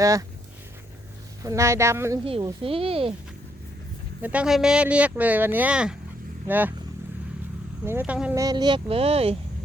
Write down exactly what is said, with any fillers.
เออคุณนายดำมันหิวสิไม่ต้องให้แม่เรียกเลยวันนี้เนอะนี่ไม่ต้องให้แม่เรียกเลย